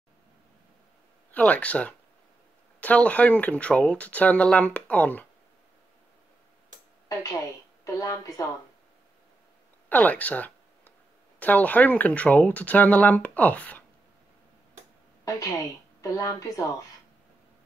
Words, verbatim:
Alexa, tell Home Control to turn the lamp on. Okay, the lamp is on. Alexa, tell Home Control to turn the lamp off. Okay, the lamp is off.